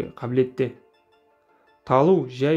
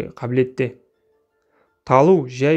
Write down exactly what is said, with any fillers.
қабілетте. Талу жай